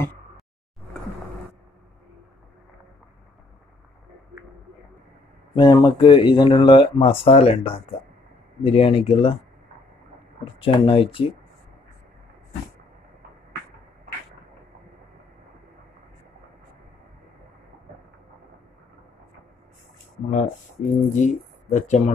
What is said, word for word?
നമുക്ക് ഇതിനുള്ള മസാല ഉണ്ടാക്കാം. ബിരിയാണിക്കുള്ള കുറച്ച് എണ്ണ ഒഴിച്ച് നമ്മളെ ഇഞ്ചി പച്ചമുളക്